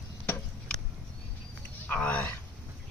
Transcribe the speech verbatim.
Ah,